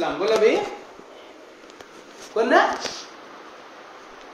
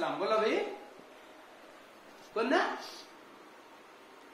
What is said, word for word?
Bola B. Kau nak?